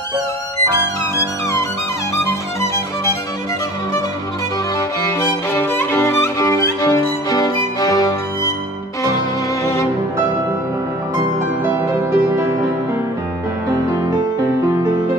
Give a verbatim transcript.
(no speech)